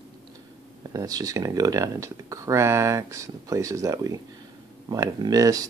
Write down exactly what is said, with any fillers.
And that's just going to go down into the cracks and the places that we might have missed.